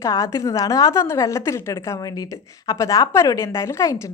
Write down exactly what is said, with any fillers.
കാത്തിരുന്നതാണ് അതൊന്ന് വെള്ളത്തിലിട്ടെടുക്കാൻ വേണ്ടിയിട്ട്. അപ്പോൾ അത് ആ പരിപാടി എന്തായാലും കഴിഞ്ഞിട്ടുണ്ട്.